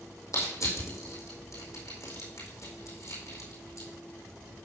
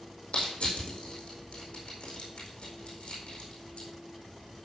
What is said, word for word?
(no speech)